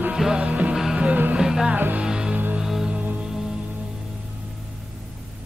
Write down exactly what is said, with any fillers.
Just